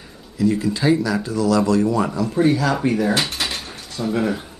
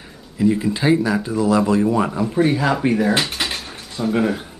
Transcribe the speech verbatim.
and you can tighten that to the level you want. I'm pretty happy there, so I'm gonna